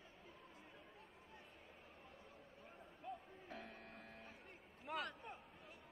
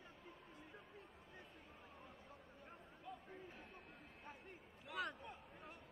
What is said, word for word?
Come on.